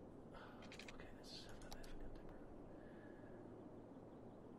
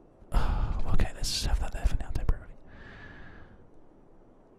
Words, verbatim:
Okay, let's just have that there for now temporarily.